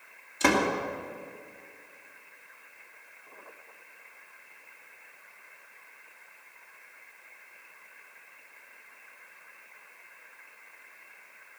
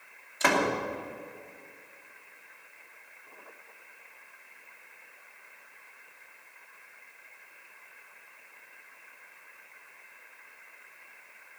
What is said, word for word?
(no speech)